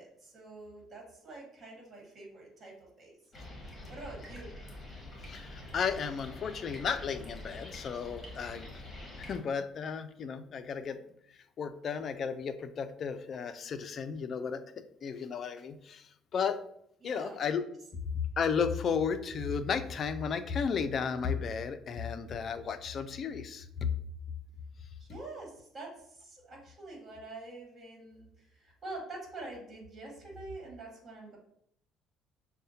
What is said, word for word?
So that's like kind of my favorite type of base. What about you? I am unfortunately not laying in bed, so I, but uh, you know, I gotta get work done. I gotta be a productive uh, citizen. You know what? I, if you know what I mean. But you know, Yeah, of I course. I look forward to nighttime when I can lay down in my bed and uh, watch some series. Yes, that's actually what I've been. Well, that's what I did yesterday, and that's what I'm